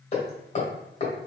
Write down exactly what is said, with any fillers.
(no speech)